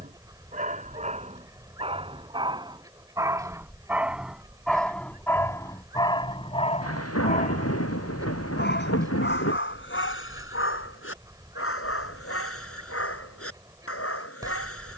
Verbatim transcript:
(no speech)